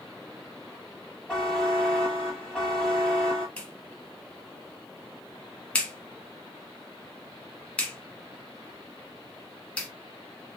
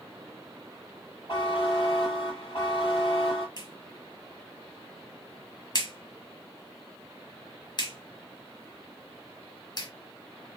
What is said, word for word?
(no speech)